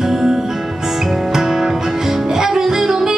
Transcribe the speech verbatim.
(no speech)